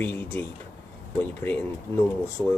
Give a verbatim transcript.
really deep when you put it in normal soil.